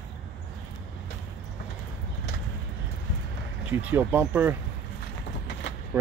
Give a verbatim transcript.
G T O bumper.